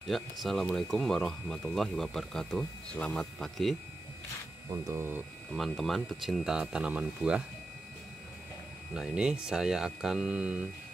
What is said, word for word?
Ya, assalamualaikum warahmatullahi wabarakatuh. Selamat pagi untuk teman-teman pecinta tanaman buah. Nah, ini saya akan